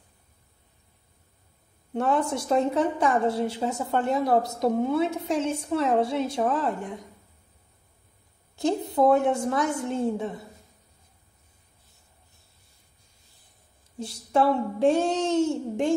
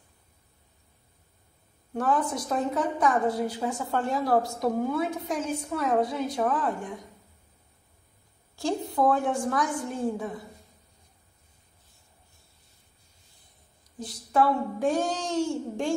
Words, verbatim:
Nossa, estou encantada, gente, com essa Phalaenopsis. Estou muito feliz com ela, gente, olha. Que folhas mais lindas. Estão bem, bem